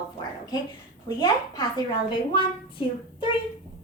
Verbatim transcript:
for it, okay? Plié, passez relevé, one, two, three.